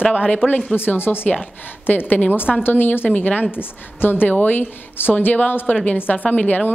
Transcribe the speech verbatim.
Trabajaré por la inclusión social. Te, tenemos tantos niños de migrantes, donde hoy son llevados por el bienestar familiar a